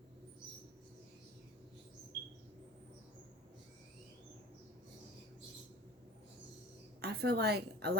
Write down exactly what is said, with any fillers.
I feel like a